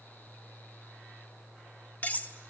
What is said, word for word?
(no speech)